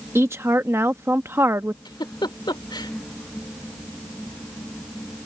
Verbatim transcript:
Each heart now thumped hard with